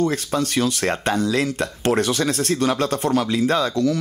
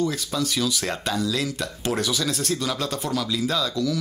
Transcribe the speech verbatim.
expansión sea tan lenta. Por eso se necesita una plataforma blindada con un